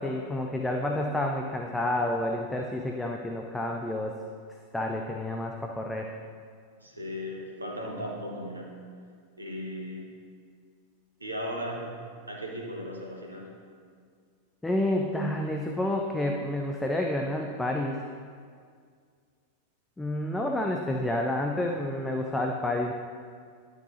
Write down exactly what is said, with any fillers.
Sí, como que ya el Barça estaba muy cansado, el Inter sí seguía metiendo cambios, pues, dale, tenía más para correr. Sí, falta un Mujer. Y, y ahora, ¿a qué equipo le vas a la final? Eh, dale, supongo que me gustaría que ganara el París. Mm, No nada en especial, antes me gustaba el París